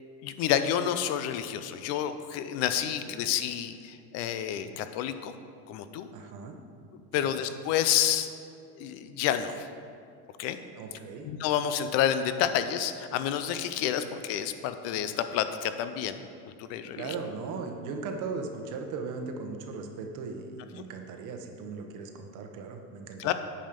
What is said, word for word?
Y mira, yo no soy religioso. Yo que nací y crecí, eh, católico, como tú, Ajá. pero después, y ya no, ¿okey? Okey. No vamos a entrar en detalles, a menos de que quieras, porque es parte de esta plática también, cultura y religión. Claro, no, yo encantado de escucharte, obviamente con mucho respeto, y y me Ujú. encantaría, si tú me lo quieres contar, claro, me Claro. encantaría.